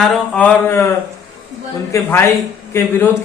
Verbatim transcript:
और उनके भाई के विरोध